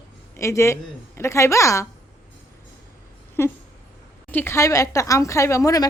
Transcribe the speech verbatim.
এই যে এটা খাইবা কি খাইবা একটা আম খাইবা মোরে